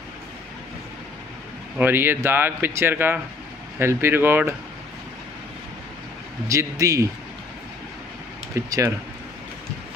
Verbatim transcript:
और ये दाग पिक्चर का एलपी रिकॉर्ड, जिद्दी पिक्चर।